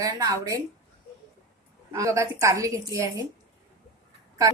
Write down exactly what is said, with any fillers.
सगळ्यांना आवडेल. बघा ती कारली घेतली आहे.